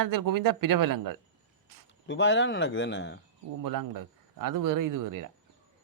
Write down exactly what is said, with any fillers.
கோவிந்தா பிரபலங்கள் துபாய் தான் நடக்குது என்ன ஊம்பெல்லாம் நடக்குது அது வேறு இது வேறு